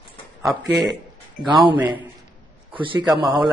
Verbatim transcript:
आपके गांव में खुशी का माहौल